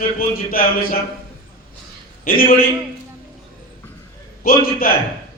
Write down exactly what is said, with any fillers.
कौन जीता है हमेशा? एनीबॉडी? कौन जीता है?